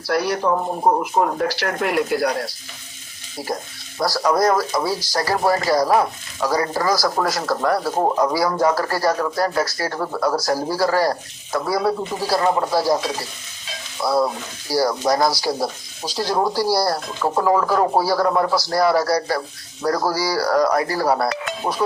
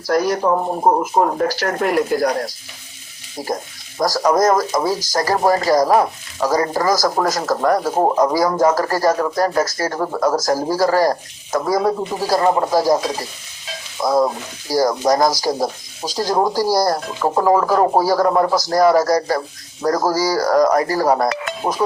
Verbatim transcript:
चाहिए तो हम उनको उसको डेक्स्ट्रेन पे लेके जा रहे हैं, ठीक है। बस अभी अभी सेकंड पॉइंट क्या है ना, अगर इंटरनल सर्कुलेशन करना है, देखो अभी हम जाकर के क्या करते हैं, डेक्स्ट्रेट पे अगर सेल भी कर रहे हैं तब भी हमें पी टू पी करना पड़ता है जाकर के बाइनेंस के अंदर, उसकी जरूरत ही नहीं है। टोकन होल्ड करो, कोई अगर हमारे पास नया आ रहा है मेरे को ये आईडी लगाना है, उसको